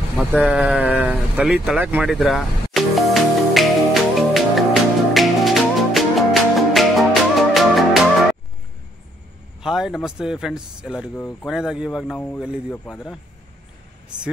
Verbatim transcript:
ಮತ್ತೆ ತಲೆ ತಳಕ್ ಮಾಡಿದ್ರ ಹಾಯ್ ನಮಸ್ತೆ ಫ್ರೆಂಡ್ಸ್ ಎಲ್ಲರಿಗೂ. ಕೊನೆಯದಾಗಿ ಇವಾಗ ನಾವು ಎಲ್ಲಿದ್ದೀವಪ್ಪ ಅಂದ್ರೆ